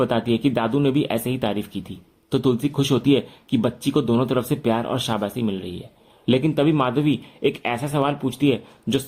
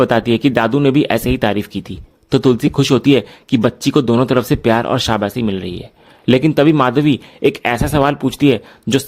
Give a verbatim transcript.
बताती है कि दादू ने भी ऐसे ही तारीफ की थी, तो तुलसी खुश होती है कि बच्ची को दोनों तरफ से प्यार और शाबाशी मिल रही है। लेकिन तभी माधवी एक ऐसा सवाल पूछती है जो